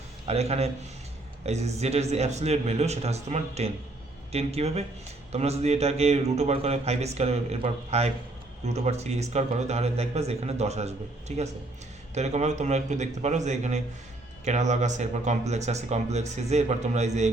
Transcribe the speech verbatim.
আর এখানে এই যে জেডের যে অ্যাবসলিউট ভ্যালু সেটা হচ্ছে তোমার টেন। টেন কীভাবে, তোমরা যদি এটাকে রুট ওভার করে ফাইভ স্কোয়ার এরপর five root over three square করো তাহলে দেখবে যে এখানে দশ আসবে, ঠিক আছে। তো এরকমভাবে তোমরা একটু দেখতে পারো যে এখানে ক্যাটালগ আছে, এরপর কমপ্লেক্স আছে, কমপ্লেক্সে যে এরপর তোমরা এই যে